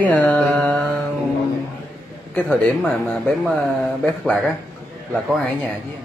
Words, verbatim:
Cái, uh, cái thời điểm mà mà bé bé thất lạc á là có ai ở nhà chứ?